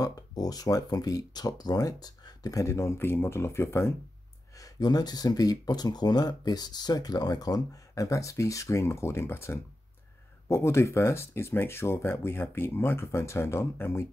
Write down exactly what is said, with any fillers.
up or swipe from the top right, depending on the model of your phone. You'll notice in the bottom corner this circular icon, and that's the screen recording button. What we'll do first is make sure that we have the microphone turned on, and we